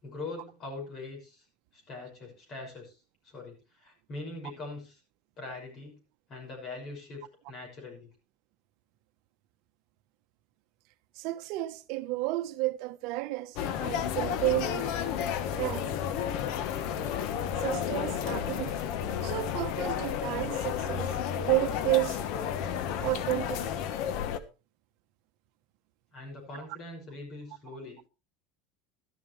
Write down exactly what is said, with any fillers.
Growth outweighs status, stashes, sorry. Meaning becomes priority and the value shift naturally. Success evolves with awareness, but failure transforms. Sustains stability. So focused implies success. Growth feels authentic. And the confidence rebuilds slowly.